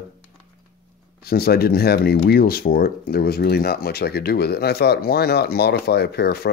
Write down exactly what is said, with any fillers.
since I didn't have any wheels for it, there was really not much I could do with it. And I thought, why not modify a pair of front